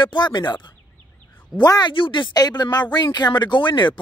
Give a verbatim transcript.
apartment up. Why are you disabling my Ring camera to go in there?